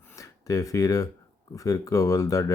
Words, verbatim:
ਅਤੇ ਫਿਰ ਫਿਰ ਕੰਵਲ ਦਾ